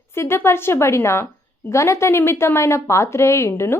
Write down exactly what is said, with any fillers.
సిద్ధపరచబడిన ఘనత నిమిత్తమైన పాత్రే ఇండును.